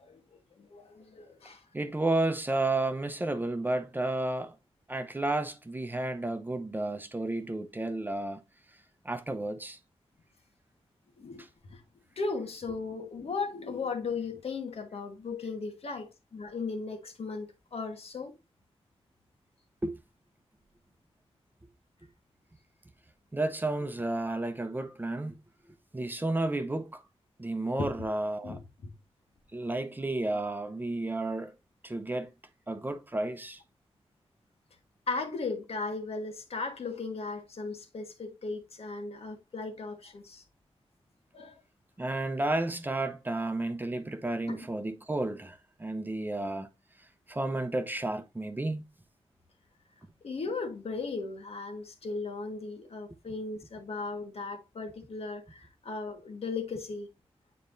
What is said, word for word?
It was uh, miserable, but uh, at last we had a good uh, story to tell uh, afterwards. True. So, what what do you think about booking the flights uh, in the next month or so? That sounds uh, like a good plan. The sooner we book, the more uh, likely uh, we are to get a good price. Agreed. I will start looking at some specific dates and uh, flight options. And I'll start uh, mentally preparing for the cold and the uh, fermented shark, maybe. You're brave. I'm still on the uh, fence about that particular uh, delicacy.